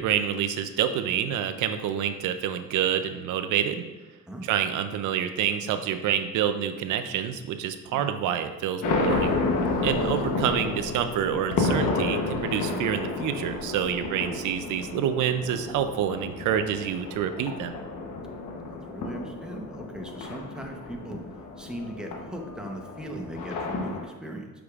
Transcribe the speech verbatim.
Brain releases dopamine, a chemical linked to feeling good and motivated. Huh? Trying unfamiliar things helps your brain build new connections, which is part of why it feels rewarding. And overcoming discomfort or uncertainty can reduce fear in the future, so your brain sees these little wins as helpful and encourages you to repeat them. That's really understandable. Okay, so sometimes people seem to get hooked on the feeling they get from new experiences.